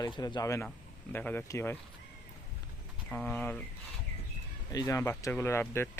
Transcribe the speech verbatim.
বাড়ি ছেড়ে যাবে না, দেখা যাক কী হয়। আর এই যে আমার বাচ্চাগুলোর আপডেট।